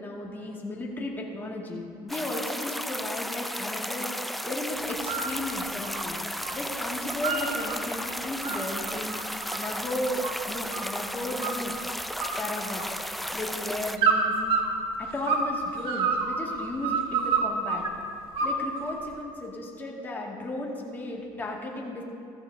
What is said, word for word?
Now these military technology, they already provide like hundreds, very much extreme examples. Let's consider the recent incident in Nagorno-Karabakh, like where these autonomous drones were just used in the combat. Like reports even suggested that drones made targeting